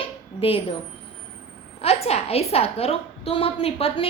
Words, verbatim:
दे दो। अच्छा ऐसा करो, तुम अपनी पत्नी